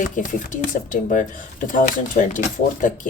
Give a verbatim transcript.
लेके फिफ्टीन सितंबर two thousand twenty four तक की